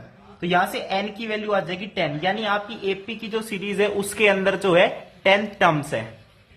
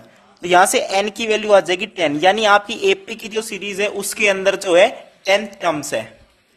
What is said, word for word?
तो यहां से एन की वैल्यू आ जाएगी टेन, यानी आपकी एपी की जो सीरीज है उसके अंदर जो है टेन टर्म्स है।